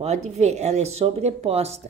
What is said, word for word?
Pode ver, ela é sobreposta.